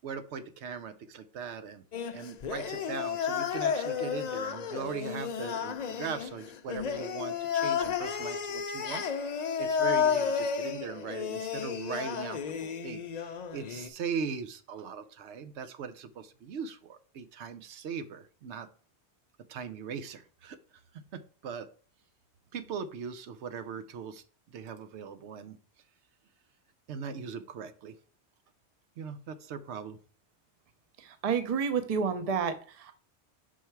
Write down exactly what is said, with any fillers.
where to point the camera, things like that, and, and writes it down, so you can actually get in there, and you already have the, the graph, so whatever you want to change and personalize to what you want, it's very easy to just get in there and write it, instead of writing out the whole thing. It saves a lot of time. That's what it's supposed to be used for, a time saver, not a time eraser. But people abuse of whatever tools they have available and and not use them correctly. You know, that's their problem. I agree with you on that.